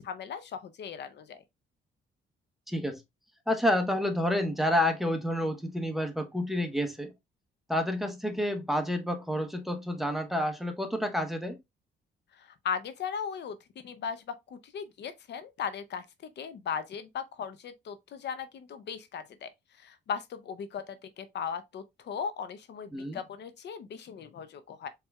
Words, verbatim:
ঝামেলা সহজে এড়ানো যায়। ঠিক আছে। আচ্ছা তাহলে ধরেন যারা আগে ওই ধরনের অতিথি নিবাস বা কুটিরে গেছে, তাদের কাছ থেকে বাজেট বা খরচের তথ্য জানাটা আসলে কতটা কাজে দেয়? আগে যারা ওই অতিথি নিবাস বা কুটিরে গিয়েছেন তাদের কাছ থেকে বাজেট বা খরচের তথ্য জানা কিন্তু বেশ কাজে দেয়। বাস্তব অভিজ্ঞতা থেকে পাওয়া তথ্য অনেক সময় হুম। বিজ্ঞাপনের চেয়ে বেশি নির্ভরযোগ্য হয়।